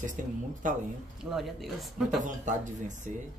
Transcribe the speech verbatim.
Vocês têm muito talento. Glória a Deus. Muita vontade de vencer.